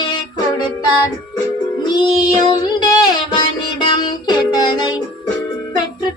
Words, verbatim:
கொடுத்தார். நீயும் தேவனிடம் கேட்டதை பெற்று